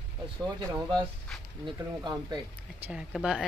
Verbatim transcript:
और सोच रहा हूँ बस निकलूँ काम पे। अच्छा,